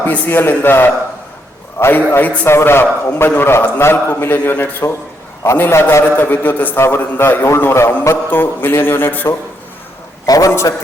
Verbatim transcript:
P C L ಇಂದ ಐದು ಐದು ಸಾವಿರ ಒಂಬೈನೂರ ಹದಿನಾಲ್ಕು ಮಿಲಿಯನ್ ಯೂನಿಟ್ಸು, ಅನಿಲ ಆಧಾರಿತ ವಿದ್ಯುತ್ ಸ್ಥಾವರದಿಂದ ಏಳ್ನೂರ ಒಂಬತ್ತು ಮಿಲಿಯನ್ ಯೂನಿಟ್ಸು, ಪವನ್ ಶಕ್ತಿ